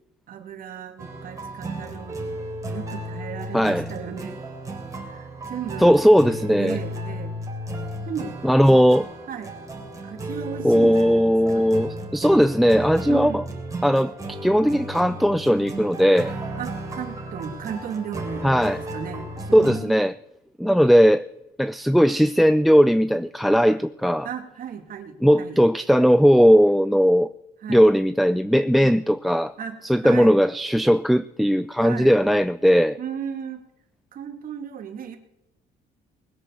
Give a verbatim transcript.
油が使った料理よく耐えられましたよね。全部そう、そうですね。で、でもあの、はい、味は美味しいんですか？おーそうですね。味はあの基本的に広東省に行くので、あ、広東、広東料理はですかね。そうですね。なので、なんかすごい四川料理みたいに辛いとあ、か、はいはいもっはいと北の方のはい料理みたいにめ麺とか、あ、そういったものはいが主食っていう感じはい。ではないのうで、ーん、広東料理ね、